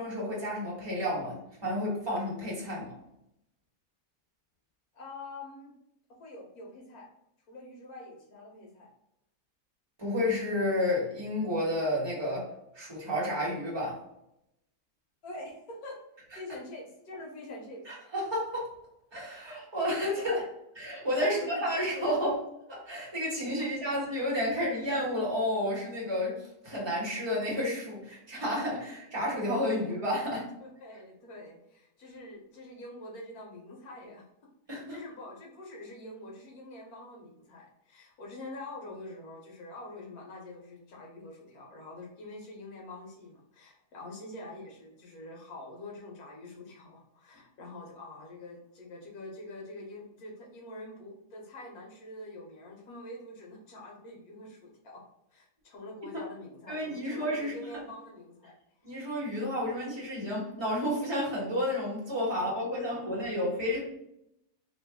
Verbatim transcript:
的时候会加什么配料吗？反正会放什么配菜吗？嗯，会有有配菜，除了鱼之外有其他的配菜。不会是英国的那个薯条炸鱼吧？对，fish and chips 就是 fish and chips。我在我在说它的时候，那个情绪一下子就有点开始厌恶了。哦，是那个很难吃的那个薯炸炸薯条和鱼吧？对对，这是这是英国的这道名菜呀。这是不，这不只是英国，这是英联邦的名菜。我之前在澳洲的时候，就是澳洲也是满大街都是炸鱼和薯条，然后它因为是英联邦系嘛，然后新西兰也是，就是好多这种炸鱼薯条，然后就啊，这个这个这个这个这个英这他英国人不的菜难吃的有名儿，他们唯独只能炸个鱼和薯条，成了国家的名菜，因为你一成了这个说是英联邦的名菜。你一说鱼的话，我这边其实已经脑中浮现很多那种做法了，包括像国内有非